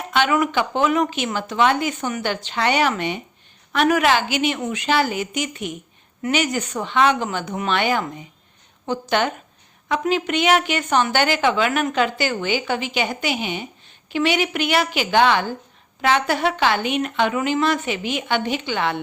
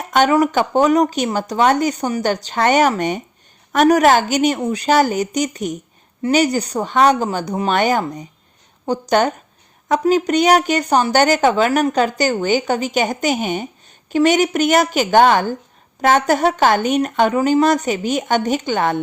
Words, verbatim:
अरुण कपोलों की मतवाली सुंदर छाया में अनुरागिनी उषा लेती थी निज सुहाग मधुमाया में। उत्तर, अपनी प्रिया के सौंदर्य का वर्णन करते हुए कवि कहते हैं कि मेरी प्रिया के गाल प्रातःकालीन अरुणिमा से भी अधिक लाल